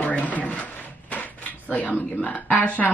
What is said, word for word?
right here. So yeah, I'm gonna get my eyeshadow.